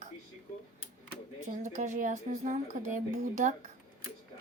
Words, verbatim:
Що не каже ясно знам, къде е Будак.